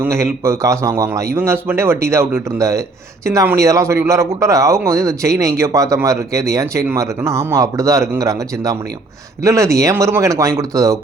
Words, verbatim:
இவங்க ஹெல்ப் காசு வாங்குவாங்களாம். இவங்க ஹஸ்பண்டே வட்டி தான் விட்டுட்டு இருந்தார். சிந்தாமணி இதெல்லாம் சொல்லி உள்ளார கூட்டுற அவங்க வந்து இந்த செயினை எங்கேயோ பார்த்த மாதிரி இருக்குது, இது ஏன் செயின் மாதிரி இருக்குன்னு. ஆமாம் அப்படி தான் இருக்குங்கிறாங்க சிந்தாமணியும். இல்லை இல்லை இது ஏன் மருமக எனக்கு வாங்கி கொடுத்தது